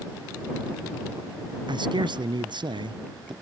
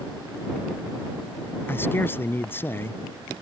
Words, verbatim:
I scarcely need say